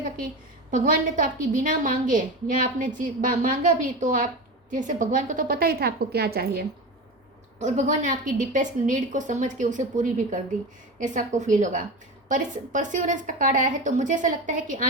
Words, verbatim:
कि भगवान ने तो आपकी बिना मांगे या आपने मांगा भी तो आप जैसे भगवान को तो पता ही था आपको क्या चाहिए और भगवान ने आपकी डीपेस्ट नीड को समझ के उसे पूरी भी कर दी, ऐसा आपको फील होगा। परसिवरेंस का कार्ड आया है तो मुझे ऐसा लगता है कि